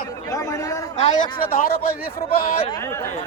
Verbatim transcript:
एकशे दहा रुपये वीस रुपये